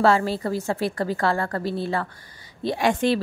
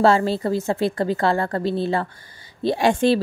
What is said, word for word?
बार में कभी सफ़ेद कभी काला कभी नीला, ये ऐसे ही